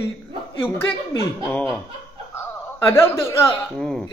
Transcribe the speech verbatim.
yêu kết mi. Ở đâu tự